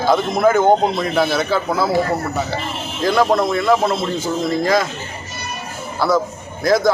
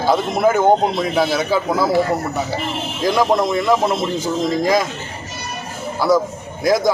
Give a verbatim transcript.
அதுக்கு முன்னாடி ஓப்பன் பண்ணிட்டாங்க, ரெக்கார்ட் பண்ணாமல் ஓப்பன் பண்ணிட்டாங்க. என்ன பண்ண என்ன பண்ண முடியும் சொல்லுங்கள் நீங்கள்? அந்த நேற்று